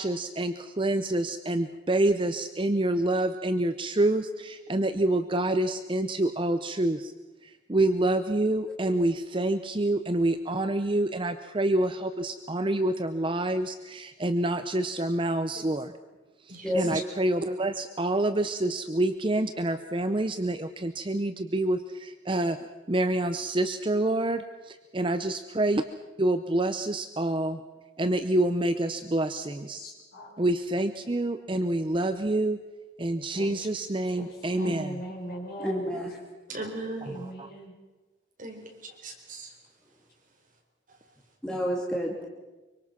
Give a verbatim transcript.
and cleanse us and bathe us in your love and your truth, and that you will guide us into all truth. We love you and we thank you and we honor you, and I pray you will help us honor you with our lives and not just our mouths, Lord. Yes. And I pray you'll bless all of us this weekend and our families, and that you'll continue to be with uh, Marianne's sister, Lord. And I just pray you will bless us all, and that you will make us blessings. We thank you and we love you. In Jesus' name, amen. Amen. Amen. Amen. Thank you, Jesus. That was good.